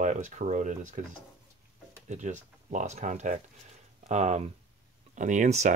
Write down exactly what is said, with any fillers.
why it was corroded is because it just lost contact. Um, on the inside,